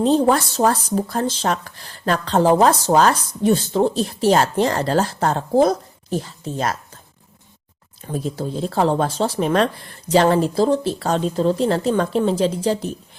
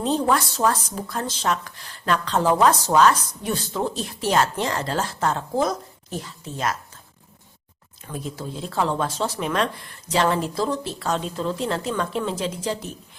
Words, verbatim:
Ini was-was bukan syak. Nah, kalau was-was justru ihtiyatnya adalah tarkul ihtiyat. Begitu. Jadi kalau was-was memang jangan dituruti. Kalau dituruti nanti makin menjadi-jadi.